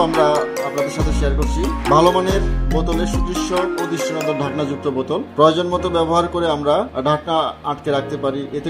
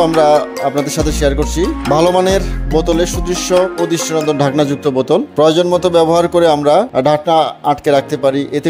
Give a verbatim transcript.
আমরা আপনাদের সাথে শেয়ার করছি ভালো মানের বোতলের সুদৃশ্য অধিষ্ঠিত ঢাকনাযুক্ত বোতল প্রয়োজন মতো ব্যবহার করে আমরা ঢাকনা আটকে রাখতে পারি। এতে